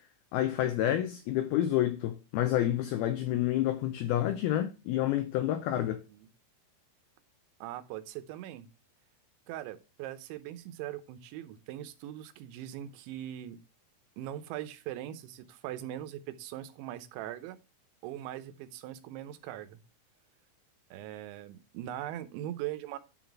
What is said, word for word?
Aí faz dez e depois oito. Mas aí você vai diminuindo a quantidade, né? E aumentando a carga. Uhum. Ah, pode ser também. Cara, para ser bem sincero contigo, tem estudos que dizem que não faz diferença se tu faz menos repetições com mais carga ou mais repetições com menos carga. Na, no ganho de massa